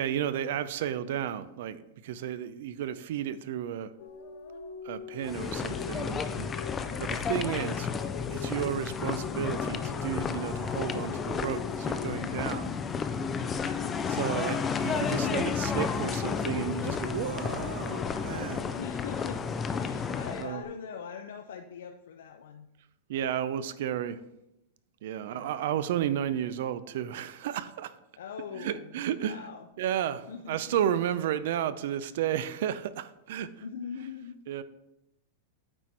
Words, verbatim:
Yeah, you know, they abseil down, like, because they, you got to feed it through a, a pin or something. The thing is, it's your responsibility to use it as a hold onto the rope as it's going down. So, like, you slip or something and you just walk. I don't know. I don't know if I'd be up for that one. Yeah, it was scary. Yeah, I, I was only nine years old, too. Oh, wow. Yeah, I still remember it now to this day. Yeah.